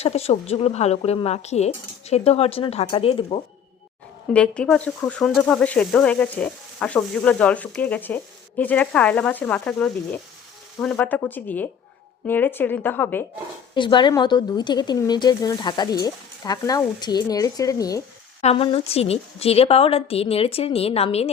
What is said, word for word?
সাথে সবজিগুলো ভালো করে মাখিয়ে সেদ্ধ হওয়ার জন্য ঢাকা দিয়ে দেব। দেখতেই পাচ্ছ খুব সুন্দরভাবে সেদ্ধ হয়ে গেছে আর সবজিগুলো জল শুকিয়ে গেছে। ভেজে রাখা আয়লা মাছের মাথাগুলো দিয়ে ধনেপাতা কুচি দিয়ে নেড়ে ছেড়ে নিতে হবে। শেষবারের মতো দুই থেকে তিন মিনিটের জন্য ঢাকা দিয়ে ঢাকনা উঠিয়ে নেড়ে চেড়ে নিয়ে সামান্য চিনি জিরে পাউডার দিয়ে নেড়ে চেড়ে নিয়ে নামিয়ে